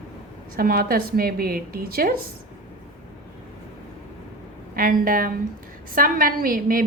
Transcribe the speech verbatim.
Some authors may be teachers, and um, some men may, may